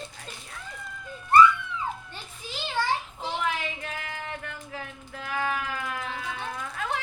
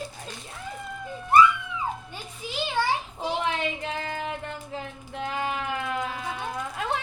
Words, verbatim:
Next, right? Oh my God, ang ganda.